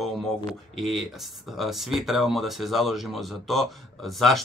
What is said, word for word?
ovo mogu i svi trebamo da se založimo za to. Zašto?